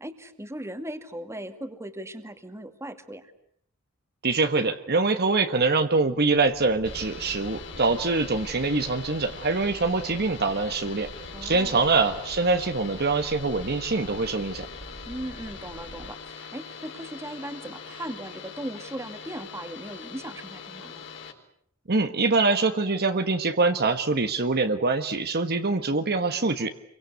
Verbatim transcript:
哎，你说人为投喂会不会对生态平衡有坏处呀？的确会的，人为投喂可能让动物不依赖自然的植食物，导致种群的异常增长，还容易传播疾病，打乱食物链。时间长哦，了啊，生态系统的多样性和稳定性都会受影响。嗯嗯，懂了懂了。哎，那科学家一般怎么判断这个动物数量的变化有没有影响生态平衡呢？嗯，一般来说，科学家会定期观察、梳理食物链的关系，收集动植物变化数据，